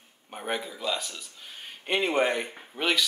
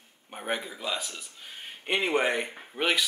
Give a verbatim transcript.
my regular glasses. Anyway, really